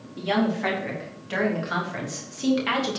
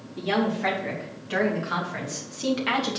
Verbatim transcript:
Young Frederick, during the conference, seemed agitated.